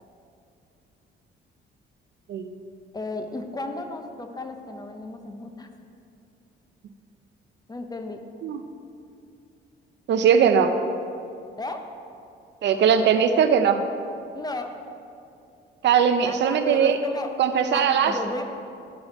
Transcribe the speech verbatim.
Sí. Eh, ¿y cuándo nos toca a los que no venimos en juntas? No entendí. Pues sí o que no. ¿Eh? ¿Que, que lo entendiste o que no? No. Cada limi- Ah, no, solamente pero es diré como, confesar a ah, las pero yo,